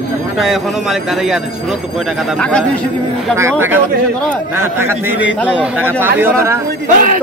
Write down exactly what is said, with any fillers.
ওটা এখনো মালিক দাঁড়িয়ে আছে, শুনো তো কয় টাকা দাম। টাকা দিয়েছি, না টাকা দেয়নি তো, টাকা পাবিও না।